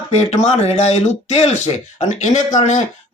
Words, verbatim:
પેટમાં રેડાયેલું તેલ છે અને એને કારણે